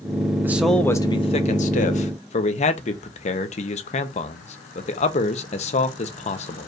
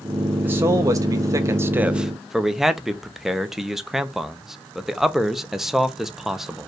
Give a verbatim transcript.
The sole was to be thick and stiff, for we had to be prepared to use crampons, but the uppers as soft as possible.